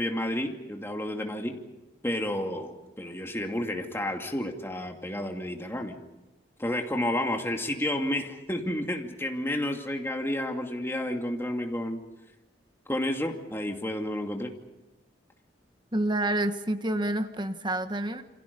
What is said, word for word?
en Madrid, yo te hablo desde Madrid, pero, pero yo soy de Murcia, que está al sur, está pegado al Mediterráneo. Entonces, como vamos, el sitio me, me, que menos sé que habría la posibilidad de encontrarme con, con eso, ahí fue donde me lo encontré. Claro, el sitio menos pensado también.